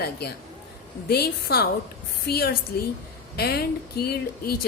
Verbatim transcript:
गया. They fought fiercely and killed each